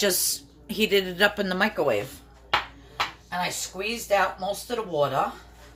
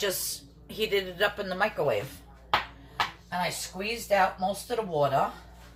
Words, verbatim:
just heated it up in the microwave. And I squeezed out most of the water.